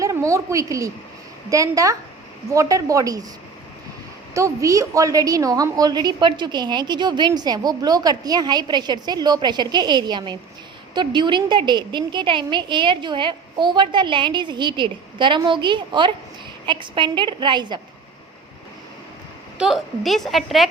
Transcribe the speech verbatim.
more quickly than the water bodies. तो we already know, हम already पढ़ चुके हैं कि जो विंड्स हैं वो ब्लो करती हैं हाई प्रेशर से लो प्रेशर के एरिया में. तो ड्यूरिंग द डे, दिन के टाइम में एयर जो है over the land is heated, गर्म होगी और एक्सपेंडेड राइज अप. तो दिस अट्रैक्ट